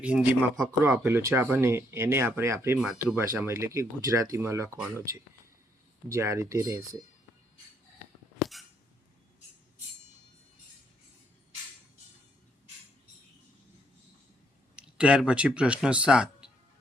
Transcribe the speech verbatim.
હિન્દીમાં ફકરો આપેલો છે આપણને, એને આપણે આપણી માતૃભાષામાં એટલે કે ગુજરાતીમાં લખવાનો છે, જે આ રીતે રહેશે. ત્યાર પછી પ્રશ્ન સાત,